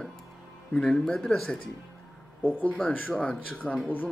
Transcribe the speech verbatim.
Minel medreseti, okuldan şu an çıkan uzun